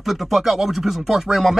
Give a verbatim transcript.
flip the fuck out. Why would you put some fart spray in my mouth?